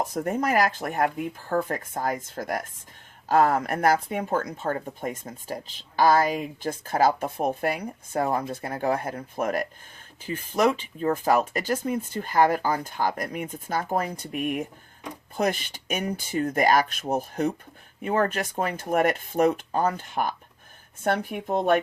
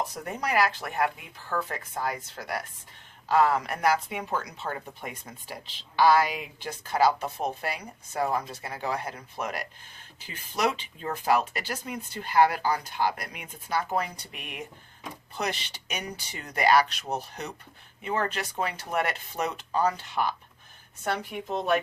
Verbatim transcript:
So they might actually have the perfect size for this. Um, and that's the important part of the placement stitch. I just cut out the full thing, so I'm just going to go ahead and float it. To float your felt, it just means to have it on top. It means it's not going to be pushed into the actual hoop. You are just going to let it float on top. Some people like